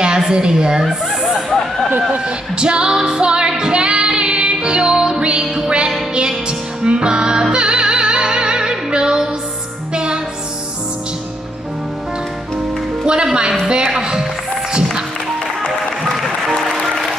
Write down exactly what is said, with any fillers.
as it is. Don't forget it, you'll regret it. Mother knows best. One of my very... Oh,